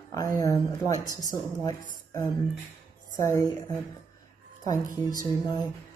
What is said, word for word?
I um, I'd like to sort of like um, say uh, thank you to my